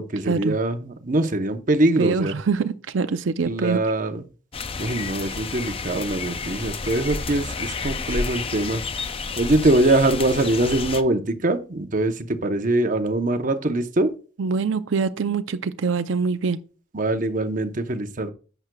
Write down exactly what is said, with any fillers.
que Claro, sería, no, sería un peligro, o peor. sea, Claro, sería peor. la, uy, no, eso es delicado, las noticias, por eso aquí es, es complejo el tema. Oye, te voy a dejar, voy a salir a hacer una vueltica, entonces si te parece, hablamos más rato, ¿listo? Bueno, cuídate mucho, que te vaya muy bien. Vale, igualmente, feliz tarde.